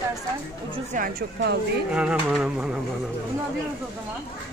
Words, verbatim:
İstersen ucuz yani çok pahalı değil. Anam anam anam anam. Bunu alıyoruz o zaman.